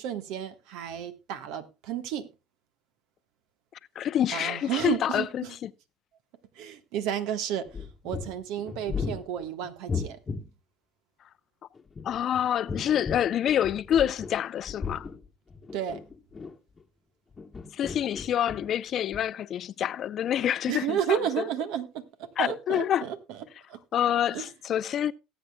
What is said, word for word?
瞬间还打了喷嚏。打嗝的一瞬间打了喷嚏。第三个是我曾经被骗过一万块钱。哦，是呃，里面有一个是假的，是吗？对。私信里希望你被骗一万块钱是假的的那个，真的很像是。呃，首先